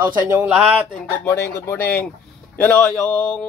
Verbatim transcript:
Sa inyong lahat, and good morning, good morning. Yun o, yung